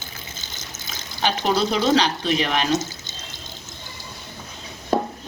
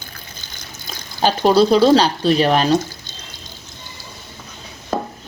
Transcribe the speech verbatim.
આ થોડું થોડું નાખતું જવાનું.